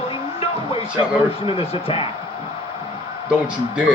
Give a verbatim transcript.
No way she's motion in this attack. Don't you dare.